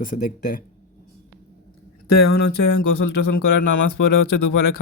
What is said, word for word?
লাগতেছে দেখতে। তো এখন হচ্ছে গোসল টোসল করার নামাজ পড়ে হচ্ছে দুপুরে